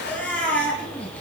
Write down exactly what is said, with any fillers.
(no speech)